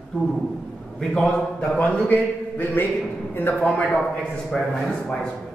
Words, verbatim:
to do, because the conjugate will make it in the format of x square minus y square.